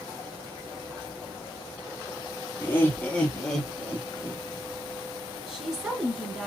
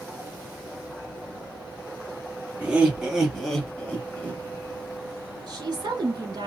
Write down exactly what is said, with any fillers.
She's selling him down.